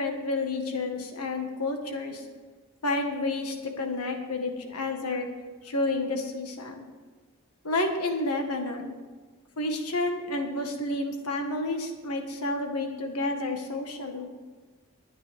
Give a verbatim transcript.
different religions and cultures find ways to connect with each other during the season. Like in Lebanon, Christian and Muslim families might celebrate together socially.